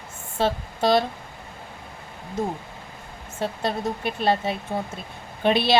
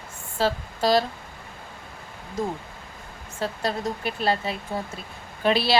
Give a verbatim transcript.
સત્તર દુ સત્તર દુ કેટલા થાય? ચોત્રીસ. ઘડિયાળ